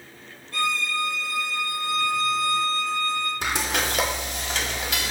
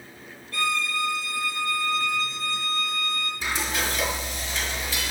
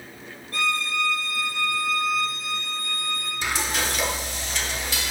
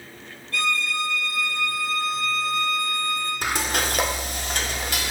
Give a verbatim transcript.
(no speech)